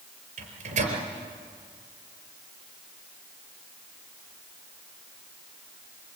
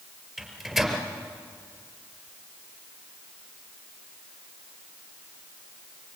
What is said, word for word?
(no speech)